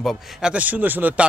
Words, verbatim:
সম্ভব। এত সুন্দর সুন্দর